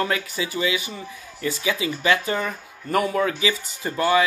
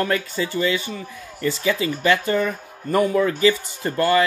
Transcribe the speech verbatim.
economic situation is getting better. No more gifts to buy.